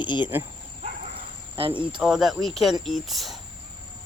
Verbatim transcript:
eat and eat all that we can eat.